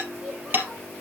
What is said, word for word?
(no speech)